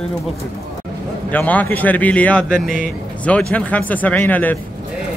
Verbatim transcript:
يا معاك شربيليات ذني زوجهن خمسة وسبعين ألف.